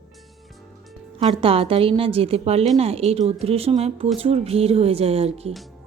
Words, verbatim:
আর তাড়াতাড়ি না যেতে পারলে না এই রৌদ্রের সময় প্রচুর ভিড় হয়ে যায় আর কি।